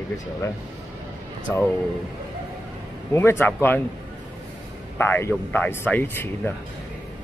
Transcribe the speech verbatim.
嘅時候咧，就冇咩習慣大用大使錢啊！